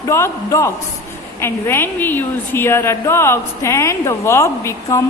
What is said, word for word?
dog, dogs. And when we use here a dogs, then the verb become